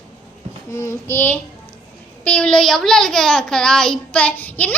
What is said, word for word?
okay இப்போ இவ்வளோ எவ்வளோ இருக்கிறா இப்போ என்ன